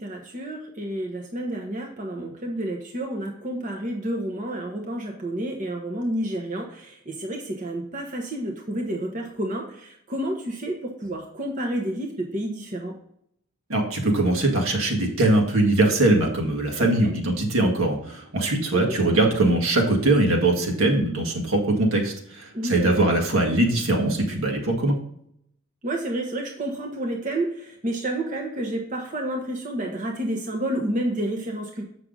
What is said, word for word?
Littérature et la semaine dernière, pendant mon club de lecture, on a comparé deux romans, un roman japonais et un roman nigérian. Et c'est vrai que c'est quand même pas facile de trouver des repères communs. Comment tu fais pour pouvoir comparer des livres de pays différents? Alors, tu peux commencer par chercher des thèmes un peu universels, bah, comme euh, la famille ou l'identité encore. Ensuite, voilà, tu regardes comment chaque auteur il aborde ces thèmes dans son propre contexte. Ça aide à voir à la fois les différences et puis bah, les points communs. Ouais, c'est vrai, c'est vrai que je comprends pour les thèmes, mais je t'avoue quand même que j'ai parfois l'impression bah, de rater des symboles ou même des références culturelles